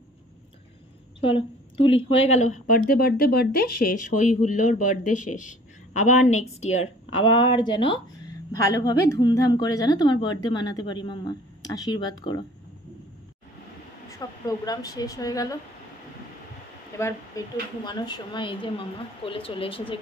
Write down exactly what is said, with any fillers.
চলো তুলি, হয়ে গেল বার্থডে বার্থডে বার্থডে শেষ, হই হুল্লোর বার্থডে শেষ। আবার নেক্সট ইয়ার আবার যেন ভালোভাবে ধুমধাম করে যেন তোমার বার্থডে মানাতে পারি মাম্মা, আশীর্বাদ করো। সব প্রোগ্রাম শেষ হয়ে গেল, এবার একটু ঘুমানোর সময় এই যে মাম্মা কোলে চলে এসেছে।